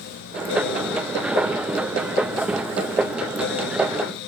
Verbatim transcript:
(no speech)